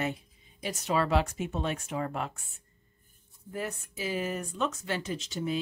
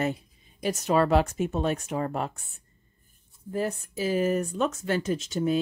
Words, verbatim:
It's Starbucks. People like Starbucks. This is looks vintage to me.